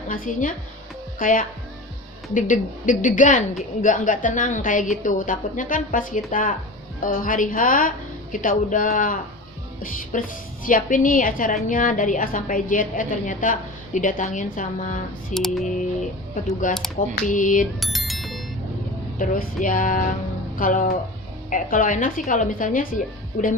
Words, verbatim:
ngasihnya kayak deg-deg deg-degan, nggak nggak tenang kayak gitu. Takutnya kan pas kita uh, hari H kita udah persiapin nih acaranya dari A sampai Z, eh ternyata didatangin sama si petugas Covid. Terus yang kalau eh, kalau enak sih kalau misalnya sih udah